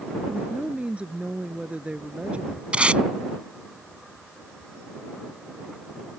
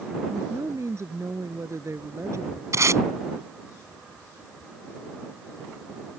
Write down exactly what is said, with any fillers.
with no means of knowing whether they were legible.